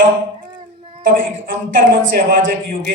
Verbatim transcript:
तब एक अंतर्मन से आवाज है कि योगेश